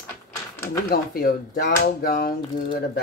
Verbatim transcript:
And we're going to feel doggone good about it.